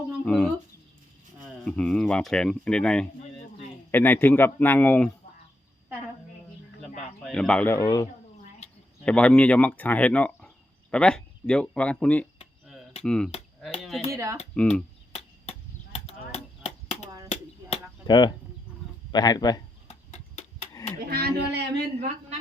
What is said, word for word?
อืมอืมวางแผนในในไอ้ในถึงกับนางงงลำบากลำบากแล้วเออไอ้บอกให้เมียจะมักชาเห็ดเนาะไปไปเดี๋ยวว่ากันพรุ่งนี้อืมจะคิดเหรออืมเธอไปให้ไปไปหาดูแลมันวัก